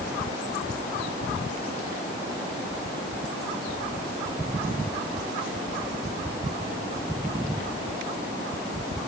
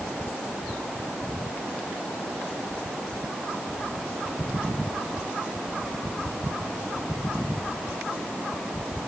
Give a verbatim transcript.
(no speech)